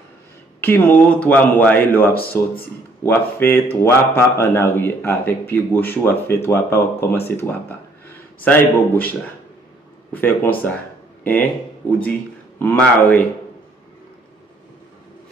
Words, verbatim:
Qui mot trois mois et le sorti. Ou a fait trois pas en arrière avec pied gauche ou a fait trois pas ou commencer trois pas. Ça est bon gauche là. Vous faites comme ça. Hein? Ou dit marée.